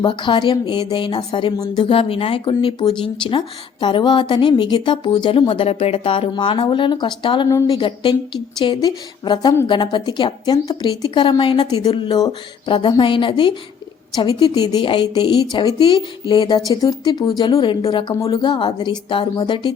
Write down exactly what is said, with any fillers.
శుభకార్యం ఏదైనా సరే ముందుగా వినాయకుడిని పూజించిన తరువాతనే మిగతా పూజలు మొదలు పెడతారు. మానవులను కష్టాల నుండి గట్టెక్కించేది వ్రతం. గణపతికి అత్యంత ప్రీతికరమైన తిథుల్లో ప్రథమైనది చవితి తిథి. అయితే ఈ చవితి లేదా చతుర్థి పూజలు రెండు రకములుగా ఆదరిస్తారు. మొదటి